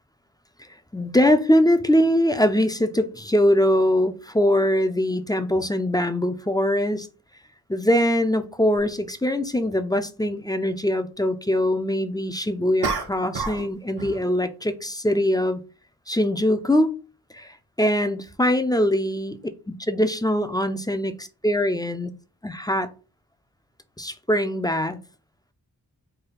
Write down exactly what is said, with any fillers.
Definitely a visit to Kyoto for the temples and bamboo forest. Then, of course, experiencing the bustling energy of Tokyo, maybe Shibuya Crossing and the electric city of Shinjuku. And finally, a traditional onsen experience, a hot spring bath.